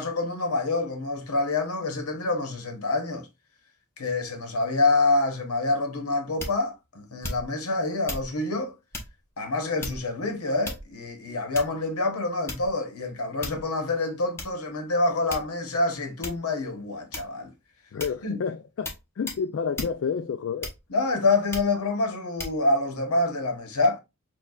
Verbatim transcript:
con uno mayor, con un australiano que se tendría unos sesenta años, que se nos había, se me había roto una copa en la mesa ahí a lo suyo, además en su servicio, ¿eh? Y, y habíamos limpiado, pero no del todo, y el cabrón se pone a hacer el tonto, se mete bajo la mesa, se tumba y yo, ¡buah, chaval! ¿Y para qué hace eso, joder? No, estaba haciéndole bromas a los demás de la mesa.